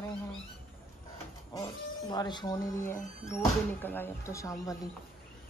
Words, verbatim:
हैं और बारिश हो नहीं रही है, धूप भी निकल आई अब तो शाम वाली।